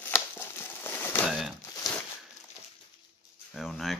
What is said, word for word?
è, è un